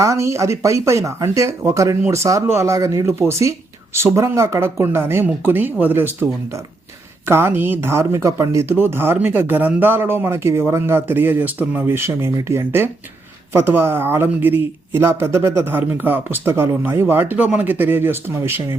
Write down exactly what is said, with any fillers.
కానీ అది పై పైన అంటే ఒక రెండు మూడు సార్లు అలాగ నీళ్లు పోసి శుభ్రంగా కడగకుండానే ముక్కుని వదిలేస్తూ ఉంటారు. కానీ ధార్మిక పండితులు ధార్మిక గ్రంథాలలో మనకి వివరంగా తెలియజేస్తున్న విషయం ఏమిటి అంటే, ఫత్వా ఆలంగిరి ఇలా పెద్ద పెద్ద ధార్మిక పుస్తకాలు ఉన్నాయి. వాటిలో మనకి తెలియజేస్తున్న విషయం